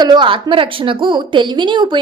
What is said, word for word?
ఆత్మరక్షణకు తెలివిని ఉపయోగించాలి.